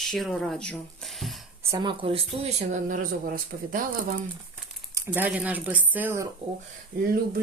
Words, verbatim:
щиро раджу. Сама користуюся, неодноразово розповідала вам. Далі наш бестселер о «Люблю